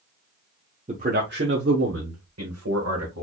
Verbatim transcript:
The Production of the Woman in four articles.